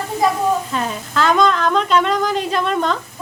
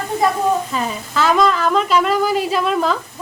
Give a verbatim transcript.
যাবো। হ্যাঁ, আমার আমার ক্যামেরাম্যান এই যে আমার মা।